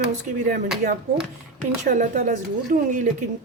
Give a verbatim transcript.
उसकी भी रेमेडी आपको इंशाल्लाह ताला ज़रूर दूँगी, लेकिन